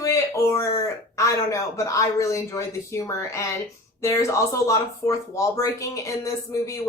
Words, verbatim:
it, or I don't know, but I really enjoyed the humor. And there's also a lot of fourth wall breaking in this movie,